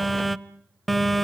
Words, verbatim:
(no speech)